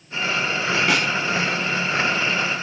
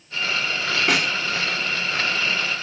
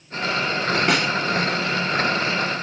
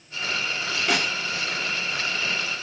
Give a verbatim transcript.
(no speech)